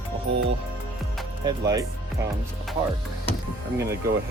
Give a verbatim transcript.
the whole headlight comes apart. I'm gonna go ahead